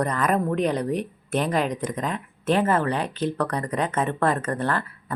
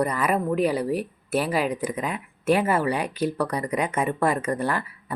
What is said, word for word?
ஒரு அரை மூடி அளவு தேங்காய் எடுத்துருக்கிறேன். தேங்காவில் கீழ்ப்பக்கம் இருக்கிற கருப்பாக இருக்கிறதெல்லாம்